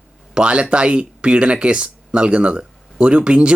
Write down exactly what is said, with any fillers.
പാലത്തായി പീഡനക്കേസ് നൽകുന്നത്. ഒരു പിഞ്ചു